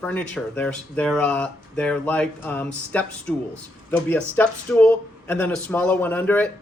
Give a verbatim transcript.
furniture. They're they're uh, they're like um, step stools. There'll be a step stool and then a smaller one under it.